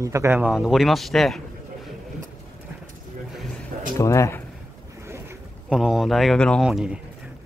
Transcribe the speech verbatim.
高山登りまして、とね、この大学の方に